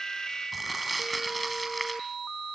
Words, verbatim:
(no speech)